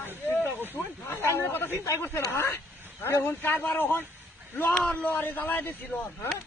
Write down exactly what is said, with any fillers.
চিন্তা করছুন কথা চিন্তাই করছে না এখন কারবার এখন লর লরে জ্বালাই দিছি লর হ্যাঁ